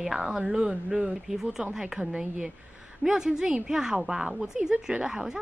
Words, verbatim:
阳，很热很热，皮肤状态可能也没有前支影片好吧。我自己是觉得好像